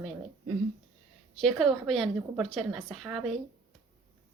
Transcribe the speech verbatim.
meelay sheekada waxba yaan idinku barjarin asxaabay